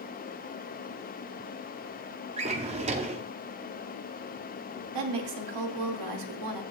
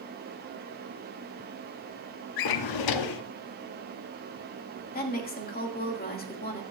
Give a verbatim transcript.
Then mix some cold boiled rice with one egg.